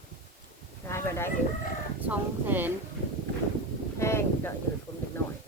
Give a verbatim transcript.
ได้ก็ได้อยู่สองแสนแพงก็อยู่คนเล็กน้อย